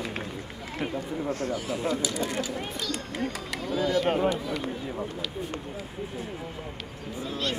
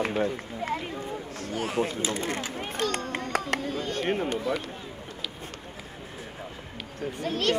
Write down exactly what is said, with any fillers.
Залізь